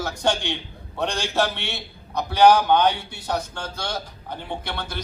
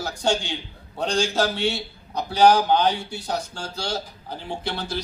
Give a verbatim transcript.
लक्षात येईल. परत एकदा मी आपल्या महायुती शासनाचं आणि मुख्यमंत्री